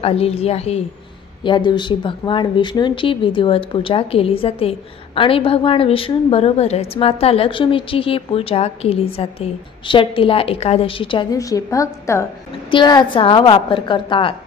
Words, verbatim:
आलेली आहे। या दिवशी भगवान विष्णूंची विधिवत पूजा केली जाते आणि भगवान विष्णूंबरोबरच माता लक्ष्मीचीही पूजा केली जाते। षष्टीला एकादशीच्या दिवशी भक्त तिळाचा वापर करतात।